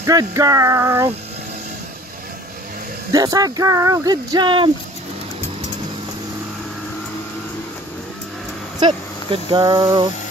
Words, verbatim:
Good girl! That's our girl! Good job! Sit! Good girl!